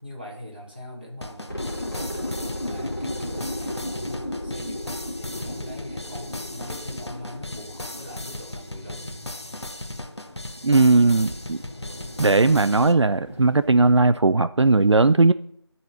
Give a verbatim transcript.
Như vậy thì làm sao để mà xây dựng một cái hệ thống cho nó phù hợp với lại ví dụ là người lớn? Ừm, để mà nói là marketing online phù hợp với người lớn, thứ nhất